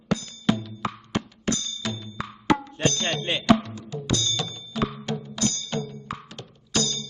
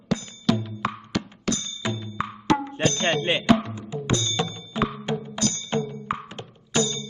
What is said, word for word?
Let's head lit.